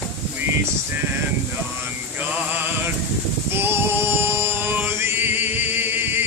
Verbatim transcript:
We stand on guard for